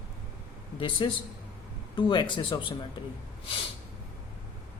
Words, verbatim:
This is two axis of symmetry.